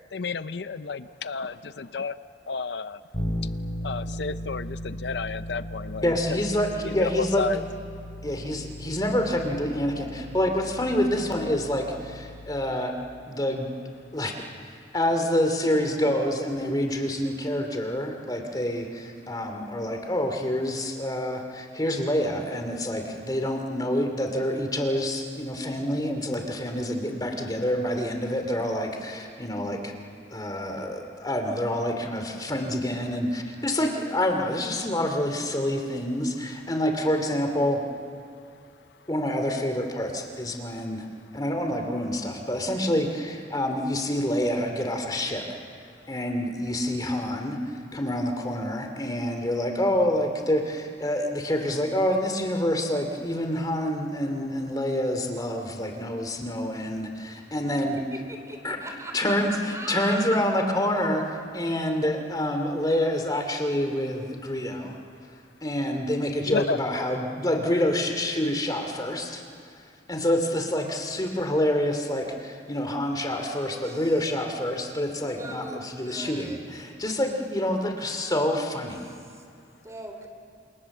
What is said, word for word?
they made him like uh, just a uh, uh, Sith or just a Jedi at that point. Like, yes, he's like yeah, he's like yeah, he's he's never technically Anakin. But like, what's funny with this one is like uh, the like as the series goes and they reintroduce a new character, like they. Um, are like, oh, here's uh, here's Leia, and it's like they don't know that they're each other's, you know, family, and so like the families like get back together, and by the end of it, they're all like, you know, like uh, I don't know, they're all like kind of friends again, and there's like I don't know, there's just a lot of really silly things, and like for example, one of my other favorite parts is when, and I don't want to like ruin stuff, but essentially, um, you see Leia get off a ship, and you see Han come around the corner, and you're like, oh, like they're, uh, the character's like, oh, in this universe, like even Han and, and Leia's love like knows no end, and then turns turns around the corner, and um, Leia is actually with Greedo, and they make a joke about how like Greedo should shoot his shot first, and so it's this like super hilarious like, you know, Han shot first, but Greedo shot first, but it's like not what to do with shooting. Just like, you know, like so funny.